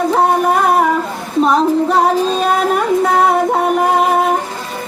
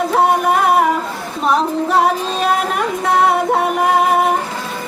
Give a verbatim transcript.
झाला माहूगावी आनंद झाला.